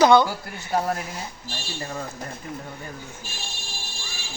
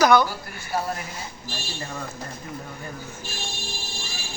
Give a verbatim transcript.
তাও ছত্রিশ কালার এখানে